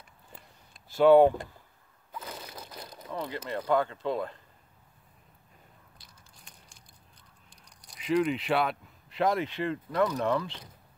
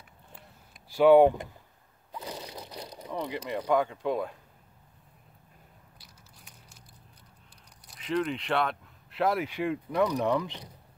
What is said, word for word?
So I'm gonna get me a pocket full of shooty shot, shotty shoot num nums.